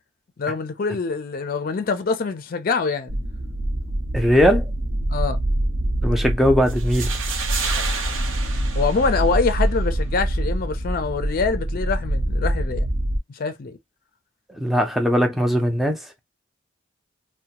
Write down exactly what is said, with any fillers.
رغم ان كل ال... ال- رغم ان انت المفروض اصلا مش بتشجعه يعني. الريال اه. أنا بشجعه بعد الميلان. هو عموما او اي حد ما بيشجعش يا اما برشلونه او الريال بتلاقيه راح من راح الريال، مش عارف ليه. لا خلي بالك، معظم الناس